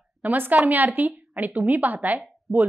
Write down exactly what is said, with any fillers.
नमस्कार, मी आरती आणि तुम्ही पाहताय बोल